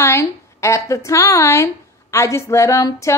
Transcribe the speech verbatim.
At the time, I just let them tell